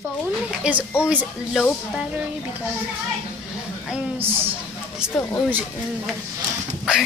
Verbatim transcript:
Phone is always low battery because I'm still always in the